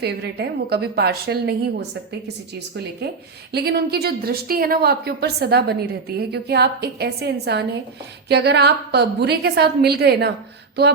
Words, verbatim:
favourite है, वो कभी पार्शियल नहीं हो सकते किसी चीज को लेके, लेकिन उनकी जो दृष्टि है ना वो आपके ऊपर सदा बनी रहती है, क्योंकि आप एक ऐसे इंसान हैं कि अगर आप बुरे के साथ मिल गए ना तो आप